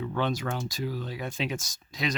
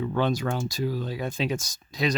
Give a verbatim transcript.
runs around too. Like, I think it's his